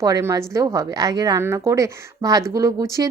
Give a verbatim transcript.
পরে মাজলেও হবে। আগে রান্না করে ভাতগুলো গুছিয়ে